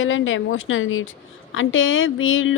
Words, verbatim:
and emotional needs అంటే వీళ్ళు